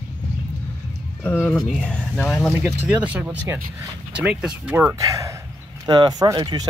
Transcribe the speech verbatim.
Uh, let me, now let me get to the other side once again. To make this work, the front O two